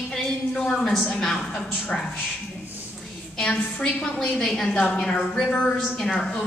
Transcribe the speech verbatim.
an enormous amount of trash. And frequently they end up in our rivers, in our